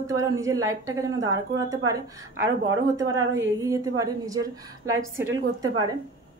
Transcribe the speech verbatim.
করতে পারে, নিজের লাইফটাকে যেন দাঁড় করাতে পারে, আরও বড় হতে পারে, আরও এগিয়ে যেতে পারে, নিজের লাইফ সেটেল করতে পারে।